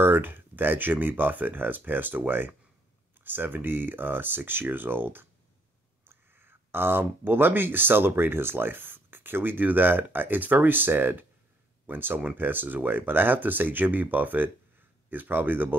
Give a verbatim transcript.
Heard that Jimmy Buffett has passed away, seventy-six years old. Um, well, let me celebrate his life. Can we do that? It's very sad when someone passes away, but I have to say Jimmy Buffett is probably the most